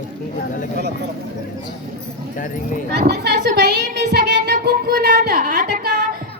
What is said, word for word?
आता सासूबाई मी सगळ्यांना कुंकू लावलं, आता का